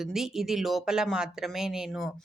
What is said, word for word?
ఇది లోపల మాత్రమే నేను